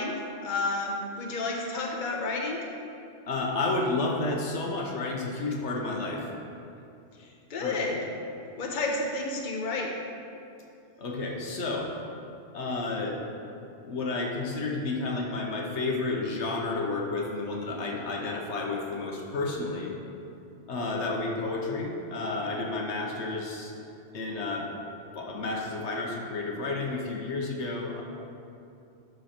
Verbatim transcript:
Um, would you like to talk about writing? Uh, I would love that so much. Writing's a huge part of my life. Good. What types of things do you write? Okay, so, uh, what I consider to be kind of like my, my favorite genre to work with, and the one that I identify with the most personally, uh, that would be poetry. Uh, I did my master's in uh, Master's of Fine Arts in Creative Writing a few years ago.